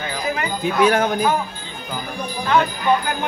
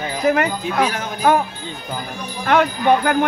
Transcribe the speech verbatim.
ใช่ไหมกี่ปีแล้วครับวันนี้ยี่สิบสองแล้วเอาบอกกัน